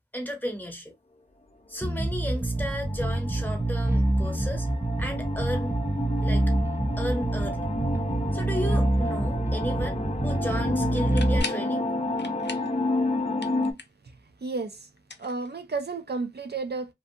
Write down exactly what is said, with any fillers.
Entrepreneurship. So many youngsters join short-term courses and earn like earn early. So do you know anyone who joined Skill India training? Yes, uh, my cousin completed a